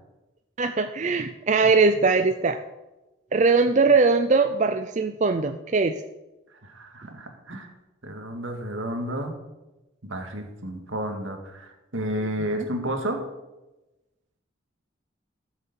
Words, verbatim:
A ver esta, a ver esta. Redondo, redondo, barril sin fondo. ¿Qué es? Redondo, redondo, barril sin fondo. Eh, ¿es un pozo?